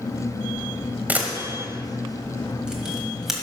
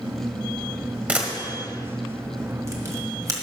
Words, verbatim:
(no speech)